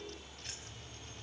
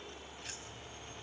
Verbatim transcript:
(no speech)